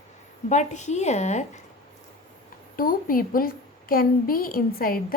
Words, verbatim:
But here two people can be inside the